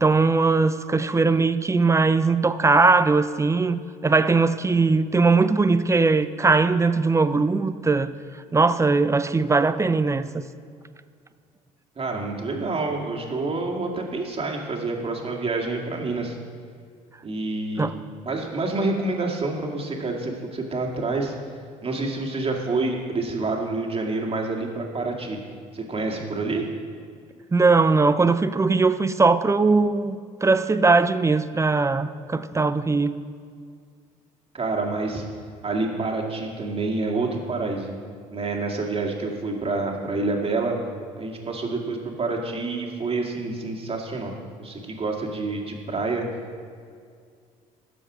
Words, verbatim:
Então, umas cachoeiras meio que mais intocável, assim. Vai ter umas que... Tem uma muito bonita que é caindo dentro de uma gruta. Nossa, eu acho que vale a pena ir nessas. Cara, muito legal. Eu estou, vou até pensar em fazer a próxima viagem para Minas. E Não. mais, mais uma recomendação para você, cara, que você falou que você está atrás. Não sei se você já foi desse lado do Rio de Janeiro, mas ali para Paraty. Você conhece por ali? Não, não. Quando eu fui pro Rio, eu fui só pro, pra cidade mesmo, pra capital do Rio. Cara, mas ali Paraty também é outro paraíso, né? Nessa viagem que eu fui para para Ilhabela, a gente passou depois por Paraty e foi assim sensacional. Você que gosta de, de praia,